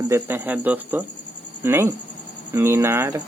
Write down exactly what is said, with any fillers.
देते हैं दोस्तों, नहीं मीनार